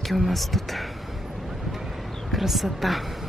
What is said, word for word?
У нас тут красота.